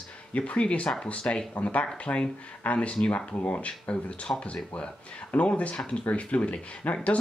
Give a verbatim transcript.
Your previous app will stay on the back plane and this new app will launch over the top, as it were. And all of this happens very fluidly. Now, it doesn't